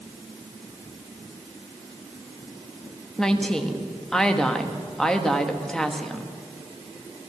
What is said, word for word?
nineteen. Iodine, iodide of potassium.